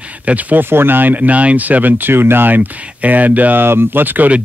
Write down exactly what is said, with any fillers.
That's four four nine, nine seven two nine. And um, let's go to